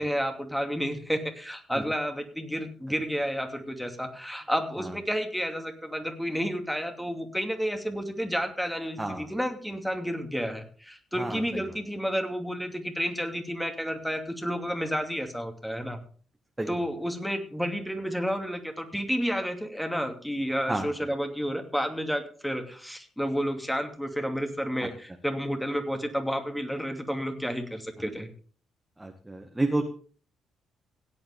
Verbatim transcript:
हैं, आप उठा भी नहीं रहे, अगला व्यक्ति गिर गिर गया या फिर कुछ ऐसा। अब हाँ। उसमें क्या ही किया जा सकता था, अगर कोई नहीं उठाया तो वो कहीं न कहीं ऐसे बोल सकते हैं जान पे आ जाने वाली स्थिति हाँ। थी ना कि इंसान गिर गया है। तो उनकी हाँ, भी सही गलती बात। थी मगर वो बोल रहे थे कि ट्रेन चलती थी, मैं क्या करता है, कुछ लोगों का मिज़ाज ही ऐसा होता है, है ना? सही तो बात। उसमें बड़ी ट्रेन में झगड़ा होने लग गया, तो टीटी भी आ गए थे, है ना? कि अ, हाँ। शोर-शराबा क्यों हो रहा है? बाद में जाके फिर ना वो लोग शांत हुए, फिर अमृतसर में अच्छा। जब हम होटल में पहुँचे तब वहाँ पे भी लड़ रहे थे, तो हम लोग क्या ही कर सकते थे। अच्छा, नहीं तो